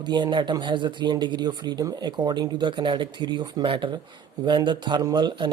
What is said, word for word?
The an atom has the three n degree of freedom according to the kinetic theory of matter when the thermal